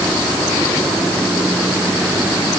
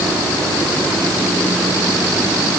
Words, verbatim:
(no speech)